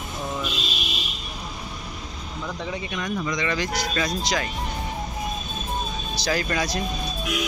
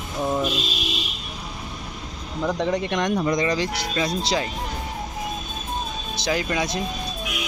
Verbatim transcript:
और हमारा दगड़ा के कनान हमारा दगड़ा बीच पिणाचिन चाय चाय पिणाचिन